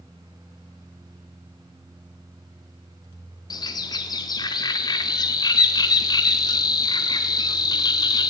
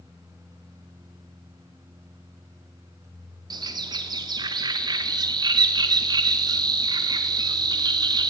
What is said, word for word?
(no speech)